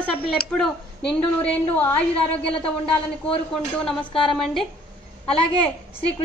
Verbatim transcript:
సభ్యులు ఎప్పుడు నిండు నూరేళ్లు ఆయుర ఆరోగ్యాలతో ఉండాలని కోరుకుంటూ నమస్కారం అండి. అలాగే శ్రీ